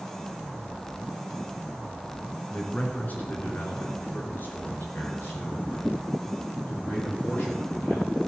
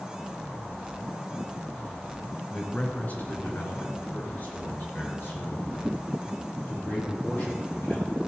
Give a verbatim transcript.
With reference to the development of purpose-formed parent school, a great proportion of the campus